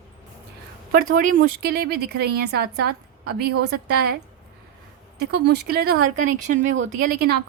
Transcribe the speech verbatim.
पर थोड़ी मुश्किलें भी दिख रही हैं साथ साथ, अभी हो सकता है। देखो मुश्किलें तो हर कनेक्शन में होती है, लेकिन आपका